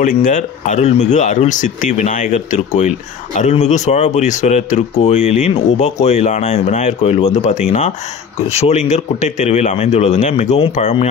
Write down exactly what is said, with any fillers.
சோளிங்கர் அருள்மிகு அருள் சித்தி விநாயகர் திருக்கோயில். அருள்மிகு சோழபுரீஸ்வரர் திருக்கோயிலின் உபகோயிலான விநாயகர் கோயில் வந்து பார்த்திங்கன்னா சோளிங்கர் குட்டை தெருவில் அமைந்துள்ளதுங்க. மிகவும் பழமையான